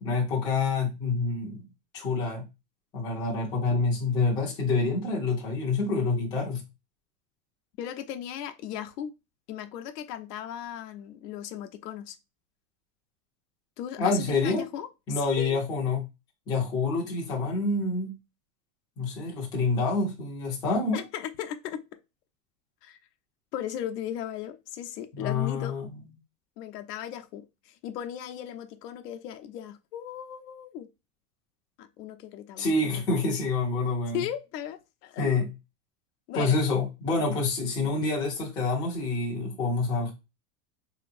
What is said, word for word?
Una época mm, chula, la verdad, la época del mes. De verdad es que deberían traerlo otra vez. Yo no sé por qué lo quitaron. Yo lo que tenía era Yahoo y me acuerdo que cantaban los emoticonos. ¿Tú Ah, ¿en has utilizado serio? Yahoo? No, yo Sí. Yahoo no. Yahoo lo utilizaban, no sé, los pringados y ya está, ¿no? Por eso lo utilizaba yo. Sí, sí, lo admito. Ah, Me encantaba Yahoo. Y ponía ahí el emoticono que decía Yahoo. Ah, uno que gritaba. sí, creo que sí, me acuerdo, ¿Sí? bueno. ¿Te acuerdas? Eh, pues Bueno, eso. Bueno, pues si si no, un día de estos quedamos y jugamos algo.